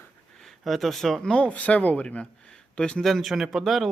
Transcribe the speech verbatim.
это все. Но все вовремя. То есть ніде нічого не подарили.